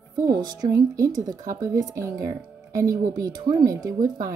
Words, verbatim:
full strength into the cup of his anger, and he will be tormented with fire.